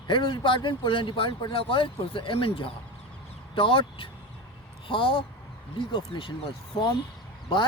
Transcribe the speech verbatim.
Head of the department, Police Department, Patna College, Professor M N Jha, taught how League of Nations was formed by